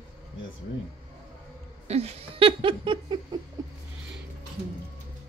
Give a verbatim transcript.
Yes, ring.